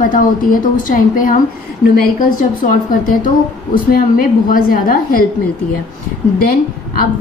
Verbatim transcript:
पता होती है तो उस टाइम पे हम न्यूमेरिकल्स जब सॉल्व करते हैं तो उसमें हमें बहुत ज़्यादा हेल्प मिलती है। देन अब